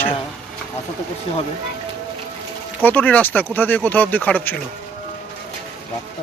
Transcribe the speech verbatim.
আশা তো করছি হবে। কতটি রাস্তা কোথা থেকে কোথা অবধি খারাপ ছিল? রাস্তা